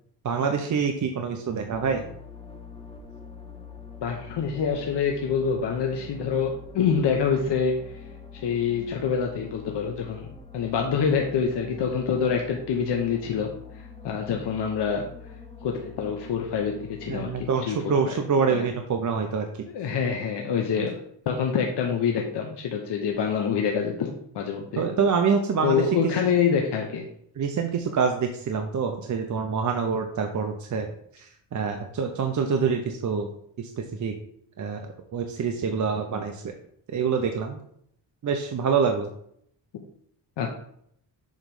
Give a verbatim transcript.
বাংলাদেশে কি কোনো কিছু দেখা হয়? বাংলাদেশে আসলে কি বলবো? বাংলাদেশী ধরো দেখা হইছে সেই ছোটবেলাতেই বলতে পারো, যখন মানে বাধ্য হয়ে দেখতে হয়েছে আর কি। তখন তো ধরো একটা টিভি চ্যানেলই ছিল, আহ, যখন আমরা কোথায় ধরো ফোর ফাইভের দিকে ছিলাম আর কি, তখন থ্রি শুক্র ফোর ফাইভ। শুক্রবারে বিভিন্ন প্রোগ্রাম হইতো আর কি। হ্যাঁ হ্যাঁ, ওই যে তখন তো একটা মুভি দেখতাম, সেটা হচ্ছে যে বাংলা মুভি দেখা যেত মাঝে মধ্যে। তবে তবে আমি হচ্ছে তো বাংলাদেশে কিছু ওখানেই দেখা আর কি। রিসেন্ট কিছু কাজ দেখছিলাম, তো হচ্ছে যে তোমার মহানগর, তারপর হচ্ছে আহ, চ- চঞ্চল চৌধুরীর কিছু স্পেসিফিক ওয়েব সিরিজ যেগুলো বানাইছে, তো এগুলো দেখলাম, বেশ ভালো লাগলো। আহ,